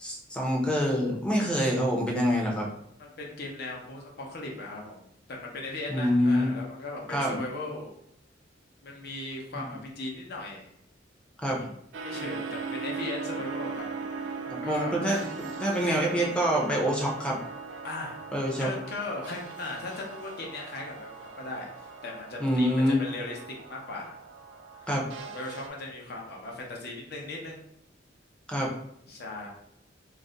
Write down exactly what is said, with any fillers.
ซองเกอร์ไม่เคยครับผมเป็นยังไงล่ะครับมันเป็นเกมแนว post apocalypse อะครับผมแต่มันเป็น เอฟ พี เอส อืนะอ่ามแล้วมันก็คเป็น รับ survival มันมีความ อาร์ พี จี นิดหน่อยครับไม่เชิงแต่มันเป็น เอฟ พี เอส survival ครับครับผแล้วก็มก็ถ้าถ้าเป็นแนว เอฟ พี เอส ก็ไบโอช็อคครับอ่าไบโอช็ก็อกก็คล้ายอ่าถ้าจะพูดว่าเกมเนี้ยคล้ายกับ Bioshock ก็ได้แต่มันจะอืธีมมันจะเป็นเรีมยลลิสติกมากกว่า ครับ Bioshock มันจะมีความแบบว่าแฟนตาซีนิดนึงนิดนึงครับใช่